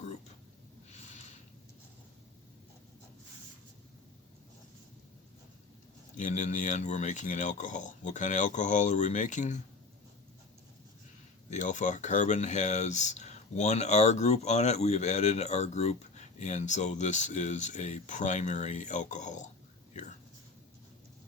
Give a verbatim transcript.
group. And in the end, we're making an alcohol. What kind of alcohol are we making? The alpha carbon has one R group on it. We have added an R group, and so this is a primary alcohol.